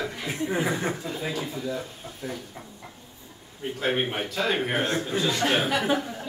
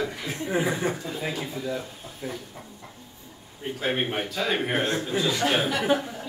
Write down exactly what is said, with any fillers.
Thank you for that favor. Reclaiming my time here, I could just uh,